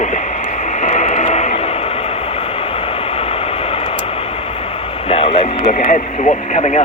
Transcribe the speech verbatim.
Now let's look ahead to what's coming up.